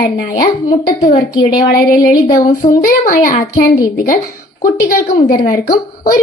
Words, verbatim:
ായ മുട്ടത്ത് വർക്കിയുടെ വളരെ ലളിതവും സുന്ദരമായ ആഖ്യാന രീതികൾ കുട്ടികൾക്കും മുതിർന്നവർക്കും ഒരു